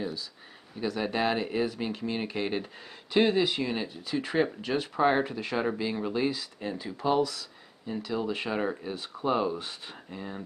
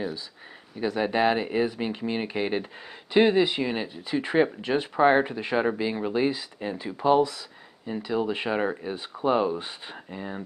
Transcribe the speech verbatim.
is, because that data is being communicated to this unit to trip just prior to the shutter being released and to pulse until the shutter is closed. And